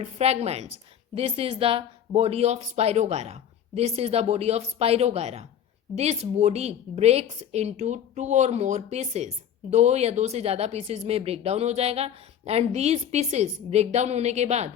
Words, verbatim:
fragments. This is the body of Spirogyra. This is the body of Spirogyra. This body breaks into two or more pieces. दो या दो से ज़्यादा pieces में break down हो जाएगा. And these pieces break down होने के बाद